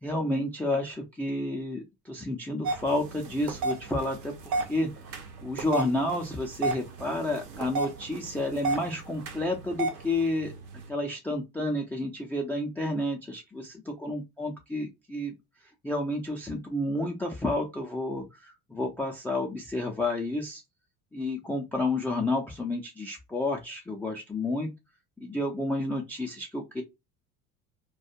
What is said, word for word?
Realmente eu acho que estou sentindo falta disso, vou te falar até porque o jornal, se você repara, a notícia ela é mais completa do que aquela instantânea que a gente vê da internet. Acho que você tocou num ponto que que realmente eu sinto muita falta, eu vou vou passar a observar isso e comprar um jornal, principalmente de esportes, que eu gosto muito, e de algumas notícias que eu